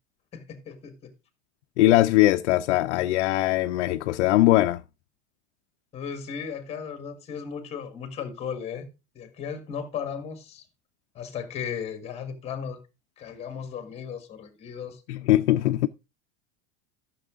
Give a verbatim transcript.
Y las fiestas a- allá en México se dan buenas. Entonces sí, acá de verdad sí es mucho, mucho alcohol, ¿eh? Y aquí no paramos hasta que ya de plano caigamos dormidos o rendidos.